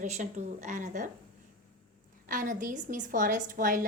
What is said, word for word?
relation to another. And these means forest, wildlife,